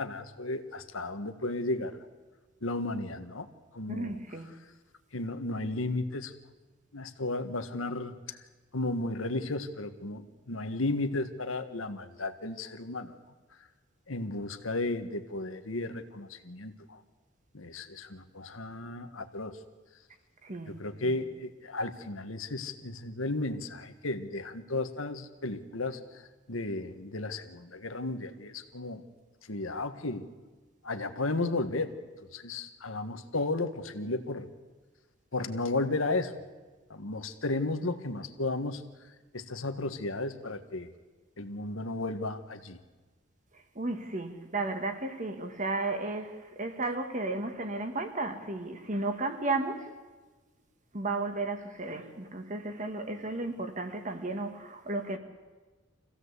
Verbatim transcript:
de hasta dónde puede llegar la humanidad, ¿no? Como sí. que no, no hay límites. Esto va, va a sonar como muy religioso, pero como no hay límites para la maldad del ser humano, ¿no? En busca de, de poder y de reconocimiento. Es, es una cosa atroz. Sí. Yo creo que al final ese es, ese es el mensaje que dejan todas estas películas de, de la Segunda Guerra Mundial, y es como, cuidado que allá podemos volver, entonces hagamos todo lo posible por, por no volver a eso. Mostremos lo que más podamos estas atrocidades para que el mundo no vuelva allí. Uy, sí, la verdad que sí, o sea, es, es algo que debemos tener en cuenta. Si, si no cambiamos, va a volver a suceder. Entonces eso es lo, eso es lo importante también, o, o lo que